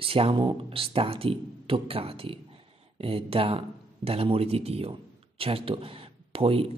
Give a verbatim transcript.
siamo stati toccati eh, da, dall'amore di Dio. Certo, poi